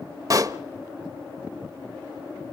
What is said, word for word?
(no speech)